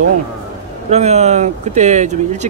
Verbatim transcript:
그러면 그때 좀 일찍